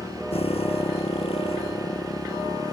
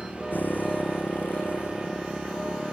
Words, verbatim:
(no speech)